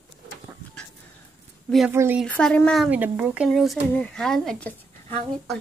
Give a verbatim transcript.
We have our lady Fatima with a broken rose in her hand. I just hung it on